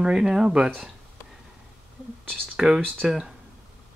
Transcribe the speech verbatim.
right now, but it just goes to